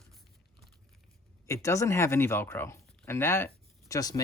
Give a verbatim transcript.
it doesn't have any Velcro, and that just makes